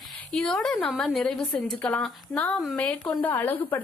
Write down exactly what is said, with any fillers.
இதோட நம்ம நிறைவு செஞ்சுக்கலாம். நான் மேற்கொண்டு அழகுபடுத்த